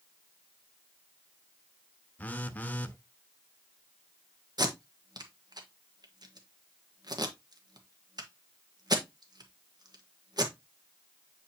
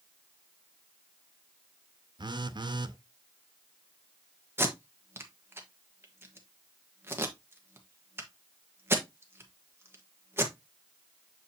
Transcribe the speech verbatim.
(no speech)